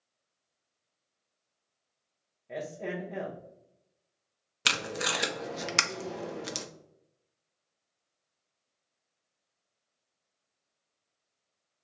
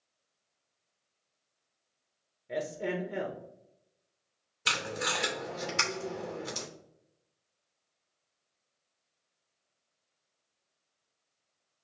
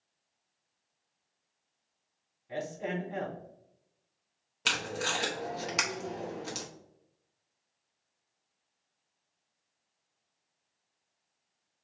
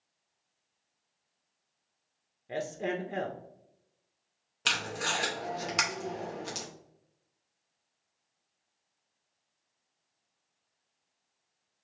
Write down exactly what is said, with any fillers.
S N L.